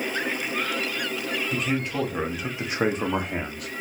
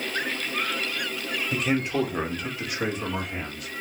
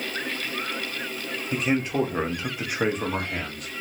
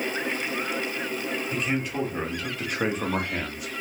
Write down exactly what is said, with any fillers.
He came toward her and took the tray from her hands.